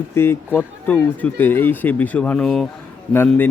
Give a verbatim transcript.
কত উঁচুতে, এই সেই বিষভানু নন্দিনী